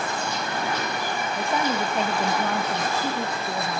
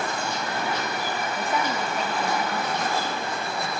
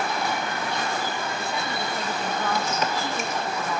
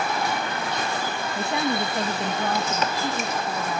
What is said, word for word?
The sound of the telephone passing ceased for about